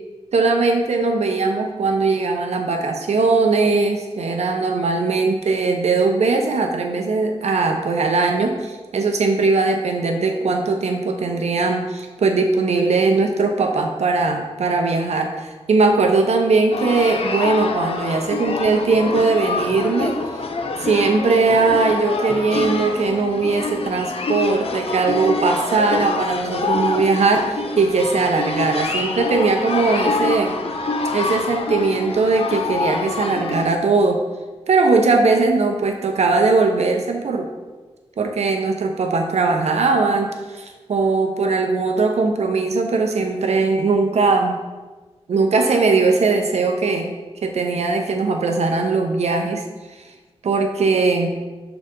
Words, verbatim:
Solamente nos veíamos cuando llegaban las vacaciones, que era normalmente de dos veces a tres veces a, pues, al año. Eso siempre iba a depender de cuánto tiempo tendrían pues disponible nuestros papás para, para viajar. Y me acuerdo también que, bueno, cuando ya se cumplía el tiempo de venirme, siempre, ay, yo queriendo que no hubiese transporte, que algo pasara para nosotros no viajar y que se alargara. Siempre tenía como ese, ese sentimiento de que quería que se alargara todo, pero muchas veces no, pues tocaba devolverse por, porque nuestros papás trabajaban o por algún otro compromiso, pero siempre nunca, nunca se me dio ese deseo que, que tenía de que nos aplazaran los viajes, porque